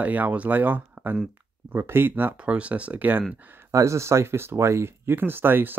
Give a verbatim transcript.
thirty hours later and repeat that process again. That is the safest way you can stay